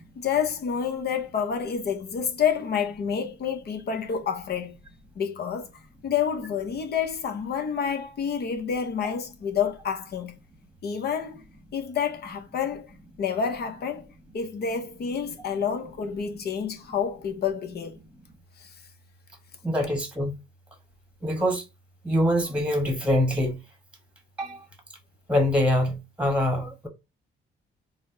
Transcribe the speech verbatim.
Just knowing that power is existed might make me people too afraid because they would worry that someone might be read their minds without asking. Even if that happen never happened, if their feels alone could be change how people behave. That is true. Because humans behave differently when they are, are uh,